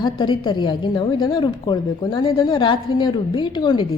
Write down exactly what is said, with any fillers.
ತರಿ ತರಿಯಾಗಿ ನಾವು ಇದನ್ನು ರುಬ್ಕೊಳ್ಬೇಕು. ನಾನು ಇದನ್ನು ರಾತ್ರಿನೇ ರುಬ್ಬಿ ಇಟ್ಕೊಂಡಿದ್ದೀನಿ.